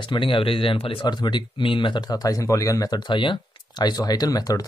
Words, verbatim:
Estimating average rainfall इस arithmetic mean method था, Thyssen polygon method था या आइसोहाइटल मेथड था।